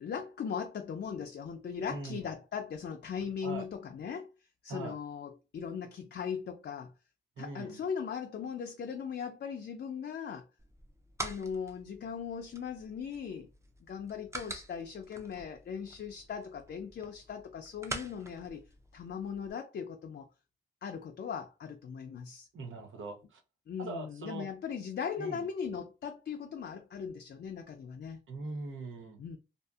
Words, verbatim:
ラックもあったと思うんですよ。本当にラッキーだったって、そのタイミングとかね、その、いろんな機会とか、たあそういうのもあると思うんですけれども、やっぱり自分が、あの、時間を惜しまずに頑張り通した、一生懸命練習したとか勉強したとか、そういうのもやはり賜物だっていうこともあることはあると思います。うん、なるほど。うただ、ん、そでもやっのぱり時代のうん。波に乗ったっていうこともあるあるんですよね、中にはね。うーん。うん。